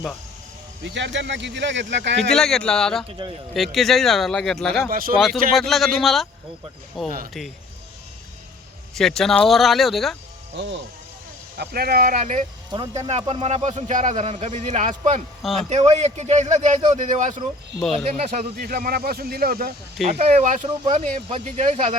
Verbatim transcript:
विचारताना कितीला घेतला काय कितीला घेतला दादा एक्केचाळीस हजारला घेतला का वासरू पटला का तुम्हाला हो पटला हो ठीक शेठच्या नावावर आले होते का हो आपल्या नावावर आले म्हणून त्यांना आपण मनापासून चार हजारांना कमी दिला आज पण तेव्हाही एक्केचाळीस ला द्यायचं होते ते वासरू त्यांना सदोतीस ला मनापासून दिलं होतं आता हे वासरू पण पंचेचाळीस हजार